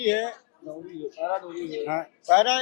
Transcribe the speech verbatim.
है। हाँ,